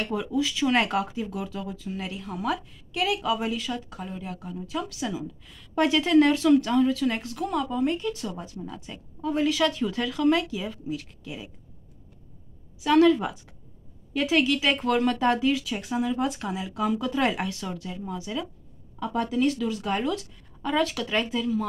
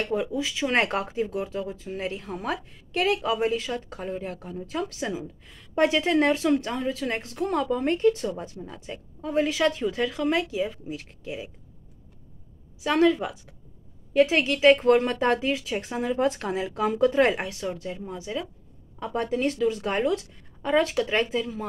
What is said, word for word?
որ ուժ չունեք ակտիվ գործողությունների համար, կերեք ավելի շատ կալորիականությամբ սնունդ, բայց եթե ներսում ծանրություն եք զգում, ապա մի քիչ սոված մնացեք, ավելի շատ հյութեր խմեք և միրգ կերեք։ Սանրվածք։ Եթե գիտեք, որ մտադիր չեք սանրվածք անել կամ կտրել այսօր ձեր մազերը, ապա տնից դուրս գալուց առաջ կտրեք ձեր